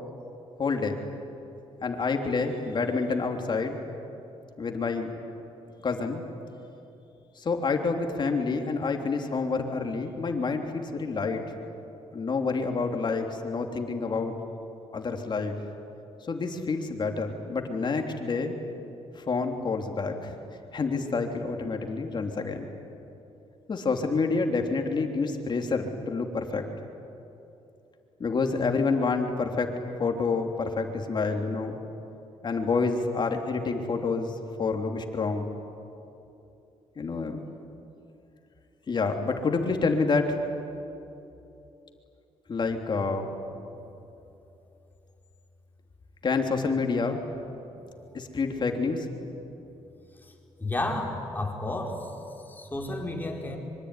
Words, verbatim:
whole day, and I play badminton outside with my cousin. So I talk with family and I finish homework early. My mind feels very light. No worry about likes, no thinking about others' life. So this feels better. But next day, phone calls back, and this cycle automatically runs again. So social media definitely gives pressure to look perfect because everyone wants perfect photo, perfect smile, you know, and boys are editing photos for look strong, you know. Yeah, but could you please tell me that, like, uh, can social media spread fake news? Yeah, of course. Social media can